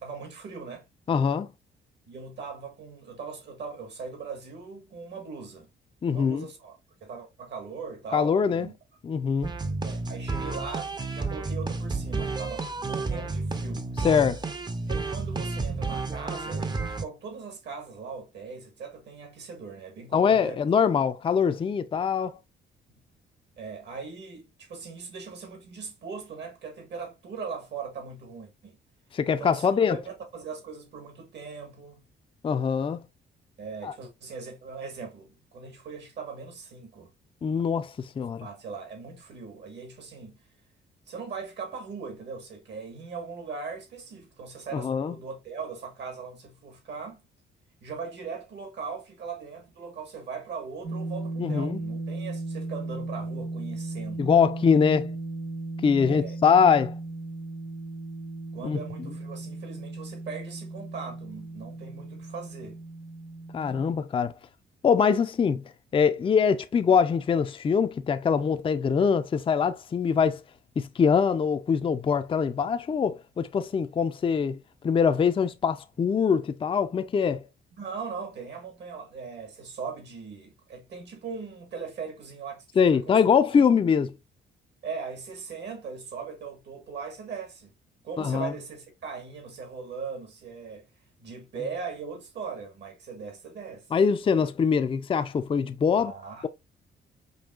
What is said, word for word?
tava muito frio, né? Aham. E eu tava com. Eu tava, eu tava, eu saí do Brasil com uma blusa. Uma blusa Uhum. só. Porque tava com calor e tal. Calor, E né? não- Uhum. é, aí cheguei lá, já coloquei outra por cima. Tava morrendo de frio. Certo. E aí quando você entra na casa, to- todas as casas lá, hotéis, etcétera, tem aquecedor, né? É bem Então comum ter é, é aquecedor. normal, calorzinho e tal. É, aí, tipo assim, isso deixa você muito indisposto, né? Porque a temperatura lá fora tá muito ruim. Você quer Então ficar só você não dentro. aguenta fazer as coisas por muito tempo. Aham. É, tipo assim, exe- um exemplo, quando a gente foi, acho que tava menos cinco, Nossa senhora. sei lá, é muito frio. Aí, tipo assim, você não vai ficar pra rua, entendeu? Você quer ir em algum lugar específico. Então você sai da sua- do, Aham. do hotel, da sua casa lá onde você for ficar, e já vai direto pro local, fica lá dentro, do local você vai pra outro ou volta pro hotel. Não Uhum. tem esse de você ficar andando pra rua conhecendo. Igual aqui, né? Que a gente É, sai. quando é muito Uhum. frio assim, infelizmente você perde esse contato, não tem muito o que fazer. Caramba, cara. Pô, mas assim, é, e é tipo igual a gente vê nos filmes, que tem aquela montanha grande, você sai lá de cima e vai es- esquiando ou com o snowboard até lá embaixo, ou, ou tipo assim, como você, primeira vez é um espaço curto e tal, como é que é? Não, não, tem a montanha lá. É, você sobe de. É, tem tipo um teleféricozinho lá que, Sei, que então é você. igual o filme mesmo. É, aí você senta, ele sobe até o topo lá e você desce. Como você vai Aham. descer, você caindo, você rolando, se é de pé, aí é outra história. Mas que você desce, você desce. Mas e você, nas primeiras, o que que você achou? Foi de boa? Ah,